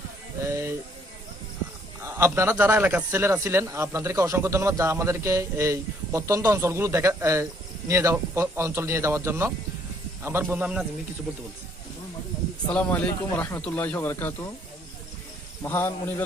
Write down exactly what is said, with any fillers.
আপনারা যারা এলাকার ছেলেরা ছিলেন আপনাদেরকে অসংখ্য ধন্যবাদ, যা আমাদেরকে এই প্রত্যন্ত অঞ্চলগুলো দেখা নিয়ে যাওয়া অঞ্চল নিয়ে যাওয়ার জন্য। আমার বন্ধু আমি নাজিম কিছু বলতে বলছি। আসসালামু আলাইকুম ওয়া রাহমাতুল্লাহি ওয়া বারাকাতুহু। মহান মুনিব